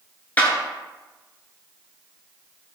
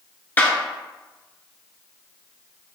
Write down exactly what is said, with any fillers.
(no speech)